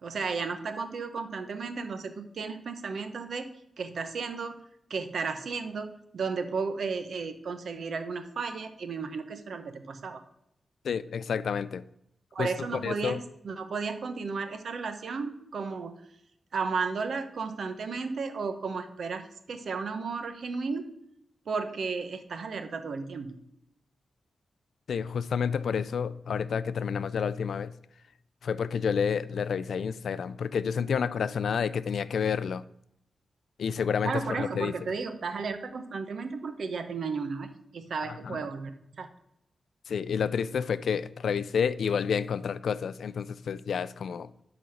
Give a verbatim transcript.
O sea, ella no está contigo constantemente, entonces tú tienes pensamientos de qué está haciendo, qué estará haciendo, dónde puedo eh, eh, conseguir alguna falla, y me imagino que eso era lo que te pasaba. Sí, exactamente. Por eso Justo no por podías, eso. no podías continuar esa relación como amándola constantemente o como esperas que sea un amor genuino porque estás alerta todo el tiempo. Sí, justamente por eso, ahorita que terminamos ya la última vez, fue porque yo le, le revisé Instagram, porque yo sentía una corazonada de que tenía que verlo. Y seguramente Claro, es por por lo eso, que porque te dices. digo, estás alerta constantemente porque ya te engañó una vez y sabes que puede Ajá. volver a pasar. Sí, y lo triste fue que revisé y volví a encontrar cosas, entonces pues ya es como,